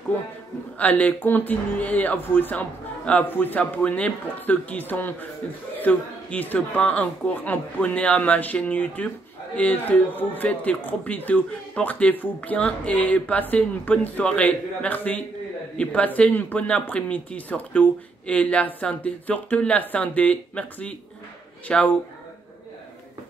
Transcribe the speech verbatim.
Allez continuer à vous, à vous abonner pour ceux qui sont ceux qui ne sont pas encore abonnés à ma chaîne YouTube. Et je vous fais des gros bisous. Portez-vous bien et passez une bonne soirée. Merci. Et passez une bonne après-midi surtout. Et la santé, surtout la santé. Merci. Ciao.